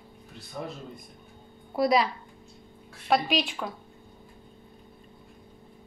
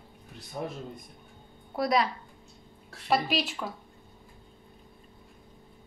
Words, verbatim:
Присаживайся. Куда? Под печку.